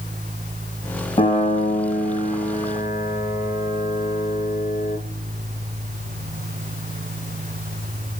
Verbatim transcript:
(no speech)